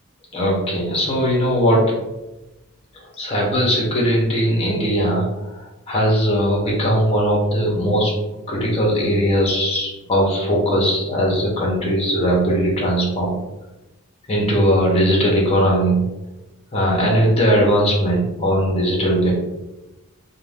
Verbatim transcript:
Okay, so you know what? Cybersecurity in India has uh, become one of the most critical areas of focus as the country is rapidly transformed into a digital economy uh, and with the advancement on digital payment.